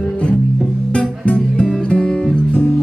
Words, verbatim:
(no speech)